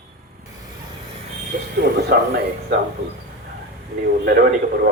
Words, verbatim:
Just a sudden example. ನೀವು ಮೆರವಣಿಗೆ ಬರುವ